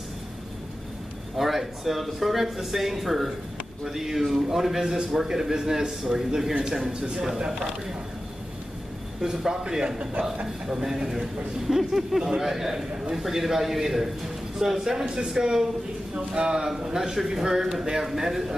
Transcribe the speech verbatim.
All right, so the program's the same for whether you own a business, work at a business, or you live here in San Francisco. You that property owner? Who's the property owner? Or manager? All right, I didn't forget about you either. So San Francisco, uh, I'm not sure if you've heard, but they have